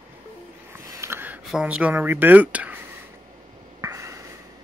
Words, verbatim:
Phone's gonna reboot.